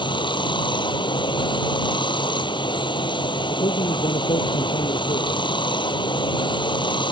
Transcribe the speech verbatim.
Vision is going to take some time to do.